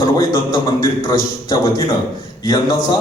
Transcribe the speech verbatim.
सरवई दत्त मंदिर ट्रस्टच्या वतीनं यंदाचा